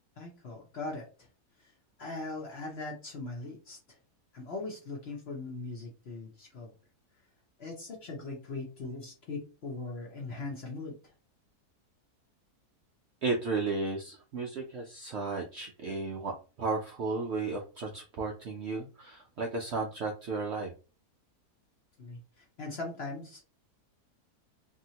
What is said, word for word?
Michael, got it. I'll add that to my list. I'm always looking for new music to discover. It's such a great way to escape or enhance a mood. It really is. Music has such a wa- powerful way of transporting you, like a soundtrack to your life. And sometimes